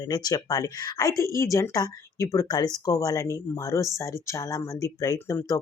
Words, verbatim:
అనే చెప్పాలి. అయితే ఈ జంట ఇప్పుడు కలుసుకోవాలని మరోసారి చాలామంది ప్రయత్నంతో